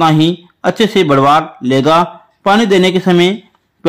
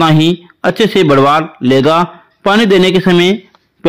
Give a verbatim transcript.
ही अच्छे से बढ़वा लेगा। पानी देने के समय